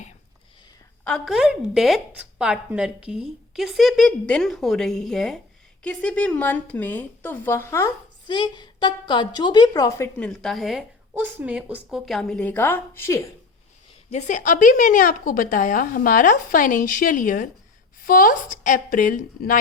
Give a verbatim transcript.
अगर death partner की किसी भी दिन हो रही है, किसी भी मंथ में, तो वहाँ से तक का जो भी प्रॉफिट मिलता है उसमें उसको क्या मिलेगा? शेयर। जैसे अभी मैंने आपको बताया, हमारा फाइनेंशियल ईयर फर्स्ट अप्रैल